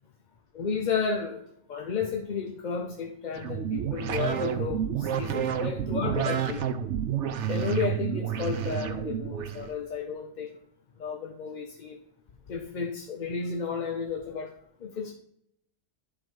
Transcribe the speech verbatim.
Movies are, unless it, it comes hit and then people throughout the globe sees it, like throughout the country. Then only I think it's called pan-Indian movies, or else I don't think normal movies seen if it's released in all languages also. But if it's